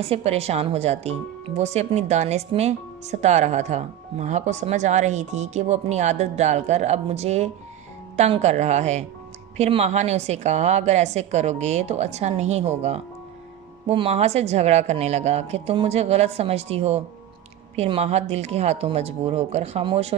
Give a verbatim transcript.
से परेशान हो जाती। वो उसे अपनी दानिश में सता रहा था। महा को समझ आ रही थी कि वो अपनी आदत डालकर अब मुझे तंग कर रहा है। फिर महा ने उसे कहा, अगर ऐसे करोगे तो अच्छा नहीं होगा। वो महा से झगड़ा करने लगा कि तुम मुझे गलत समझती हो। फिर महा दिल के हाथों मजबूर होकर खामोश हो